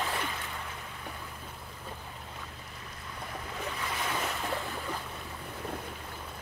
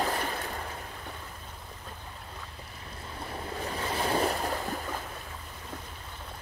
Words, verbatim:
(no speech)